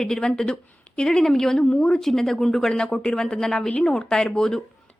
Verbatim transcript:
ಇಟ್ಟಿರುವಂಥದ್ದು. ಇದರಲ್ಲಿ ನಮಗೆ ಒಂದು ಮೂರು ಚಿನ್ನದ ಗುಂಡುಗಳನ್ನು ಕೊಟ್ಟಿರುವಂಥದ್ದನ್ನ ನಾವಿಲ್ಲಿ ನೋಡ್ತಾ ಇರ್ಬೋದು.